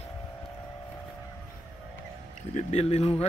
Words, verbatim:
Que bebê ali não vai.